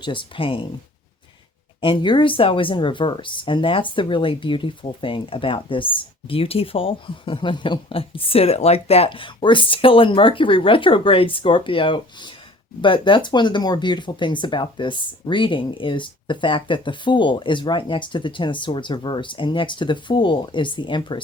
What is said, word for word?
just pain. And yours, though, is in reverse. And that's the really beautiful thing about this. Beautiful? I don't know why I said it like that. We're still in Mercury retrograde, Scorpio. But that's one of the more beautiful things about this reading is the fact that the Fool is right next to the Ten of Swords reverse. And next to the Fool is the Empress.